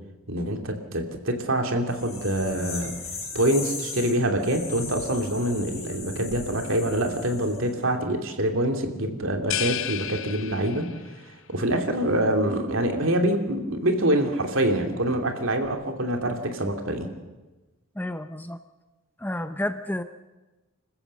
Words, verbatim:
ان انت تدفع عشان تاخد بوينتس تشتري بيها باكات، وانت اصلا مش ضامن الباكات دي هتطلعك لعيبه ولا لا، فتفضل تدفع تجي تشتري بوينتس تجيب باكات، الباكات تجيب لعيبه، وفي الاخر يعني هي بي تو وين حرفيا، يعني كل ما معاك اللعيبه اقوى كل ما تعرف تكسب اكتر يعني. ايوه بالظبط. آه بجد